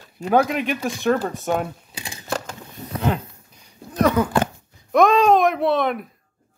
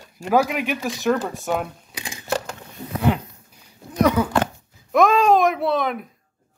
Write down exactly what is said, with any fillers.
You're not going to get the serpent, son. Oh, I won!